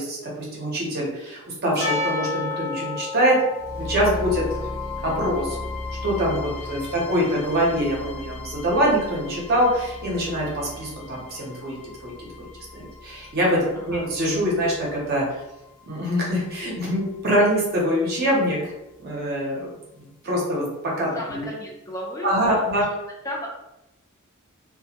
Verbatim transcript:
Если, допустим, учитель, уставший от того, что никто ничего не читает, сейчас будет опрос, что там вот в такой-то главе я помню, задала, никто не читал, и начинают по списку там всем двойки, двойки, двойки ставить. Я в этот момент сижу и, знаешь, так это пролистываю учебник, просто вот пока... Самый конец главы, ага, да.